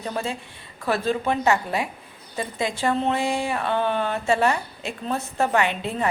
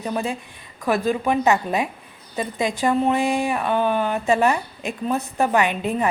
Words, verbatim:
त्याच्यामध्ये खजूर पण टाकला आहे, तर त्याच्यामुळे त्याला एक मस्त बाइंडिंग